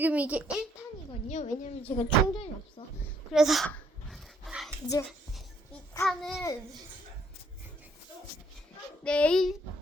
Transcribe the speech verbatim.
지금 이게 일 탄이거든요. 왜냐면 제가 충전이 없어. 그래서 이제 이 탄은 내일